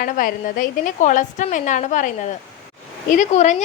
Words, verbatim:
ആണ് വരുന്നത്. ഇതിന് കൊളസ്ട്രം എന്നാണ് പറയുന്നത്. ഇത് കുറഞ്ഞ